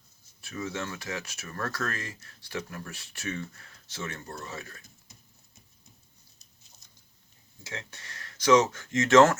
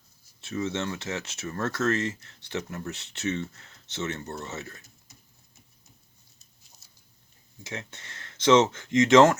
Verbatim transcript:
two of them attached to mercury. Step number two, sodium borohydride. Okay, so you don't